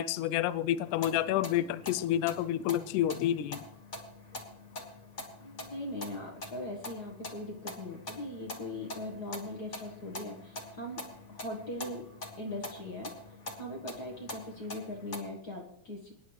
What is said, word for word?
X वगैरह वो भी खत्म हो जाते हैं और वेटर की सुविधा तो बिल्कुल अच्छी होती ही नहीं है। नहीं नहीं यार सर ऐसे यहाँ पे कोई दिक्कत नहीं होती, ये कोई नॉर्मल गेस्ट हाउस थोड़ी है, हम होटल इंडस्ट्री है, हमें पता है कि कैसे चीज़ें करनी है, क्या किस